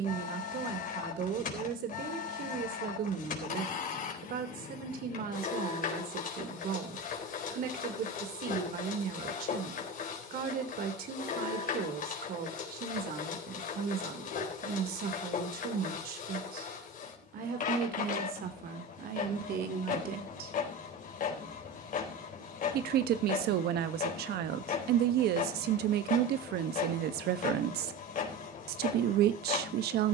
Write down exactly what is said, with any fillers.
In Atawakado, there is a very curious lagoon on the left, about seventeen miles long by six feet broad, connected with the sea by a narrow channel, guarded by two high hills called Shinzan and Hanzan. I am suffering too much, but I have made me suffer. I am paying my debt. He treated me so when I was a child, and the years seemed to make no difference in his reverence. To be rich, we shall